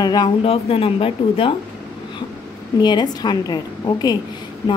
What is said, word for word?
round off the number to the nearest hundred. Okay, now